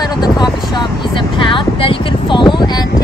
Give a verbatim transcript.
of the coffee shop is a path that you can follow and